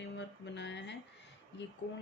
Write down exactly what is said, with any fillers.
Framework बनाया है। ये कौन